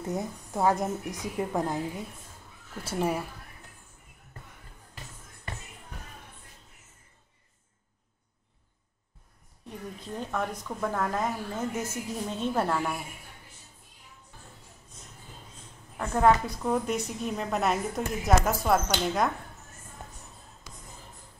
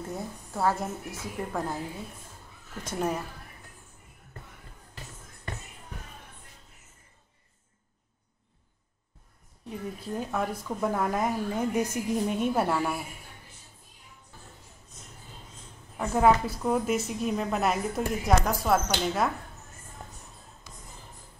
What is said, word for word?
है, तो आज हम इसी पे बनाएंगे कुछ नया। ये देखिए, और इसको बनाना है हमने देसी घी में ही बनाना है। अगर आप इसको देसी घी में बनाएंगे तो ये ज़्यादा स्वाद बनेगा।